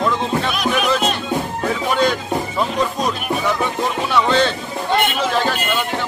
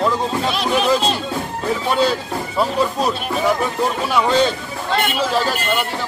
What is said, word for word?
বড় গোপীনাথপুরে রয়েছি, এরপরে শঙ্করপুর, তারপরে তোরকোনা হয়ে বিভিন্ন জায়গায় সারাদিন